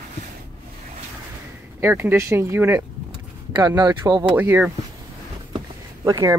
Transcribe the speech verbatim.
Air conditioning unit. Got another twelve volt here. Looking at